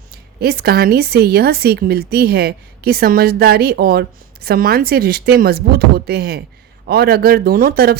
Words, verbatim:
इस कहानी से यह सीख मिलती है कि समझदारी और सम्मान से रिश्ते मजबूत होते हैं और अगर दोनों तरफ